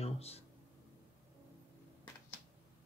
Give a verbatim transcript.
else.